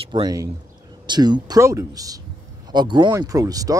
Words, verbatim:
spring to produce or growing produce. Start